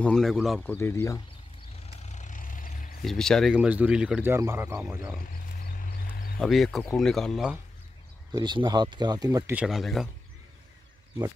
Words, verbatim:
हमने गुलाब को दे दिया। इस बेचारे की मजदूरी लिकट जा और हमारा काम हो जाएगा। अभी एक ककूर निकाल रहा, फिर इसमें हाथ के हाथ ही मट्टी चढ़ा देगा।